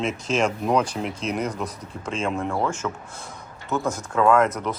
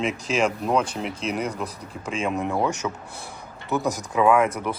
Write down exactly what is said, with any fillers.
М'яке дно чи м'який низ досить таки приємний на ощуп. Тут у нас відкривається досить